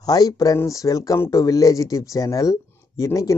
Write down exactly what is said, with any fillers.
Hi friends, welcome to Village Tip channel. இன்னைக்கு